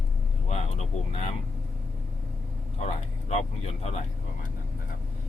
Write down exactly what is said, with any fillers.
หรือว่าอุณหภูมิน้ำเท่าไหร่รอบเครื่องยนต์เท่าไหร่ประมาณนั้นนะครับ